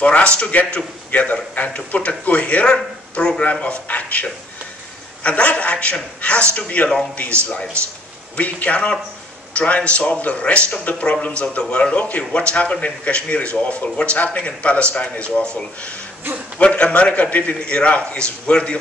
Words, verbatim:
for us to get together and to put a coherent program of action. And that action has to be along these lines. We cannot try and solve the rest of the problems of the world. Okay, what's happened in Kashmir is awful. What's happening in Palestine is awful. What America did in Iraq is worthy of